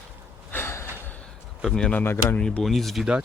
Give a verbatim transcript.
Pewnie na nagraniu nie było nic widać.